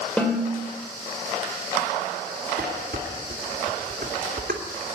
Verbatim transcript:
(no speech)